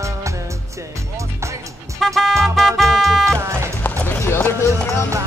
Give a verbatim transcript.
Any other business around